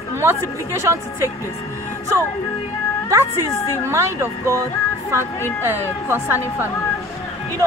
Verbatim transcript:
multiplication to take place. So that is the mind of God in, uh, concerning family. You know,